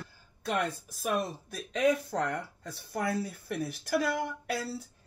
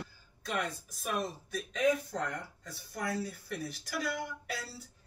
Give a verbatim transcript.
Guys, so the air fryer has finally finished. Ta-da! And